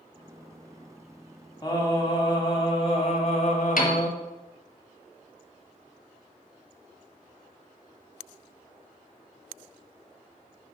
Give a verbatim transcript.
(no speech)